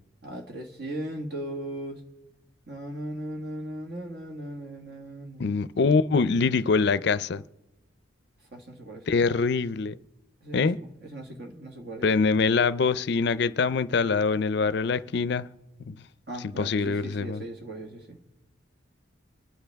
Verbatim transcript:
A trescientos. Na, na, na, na, na, na, na, na, na, na. Mm, Uh, lírico en la casa. Fast, no sé cuál es ese. Terrible. Ese no sé, ¿Eh? ese no sé, no sé cuál es. Préndeme la bocina que estamos instalados en el barrio de la esquina. Es Ah, vale, sí, imposible sí, que sí, ya sé, ya sé cuál es, sí, sí.